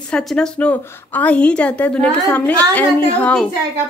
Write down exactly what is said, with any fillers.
सच ना सुनो आ ही जाता है दुनिया के सामने एनी हाउ